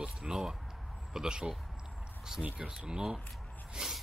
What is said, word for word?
остального подошел к Сникерсу, но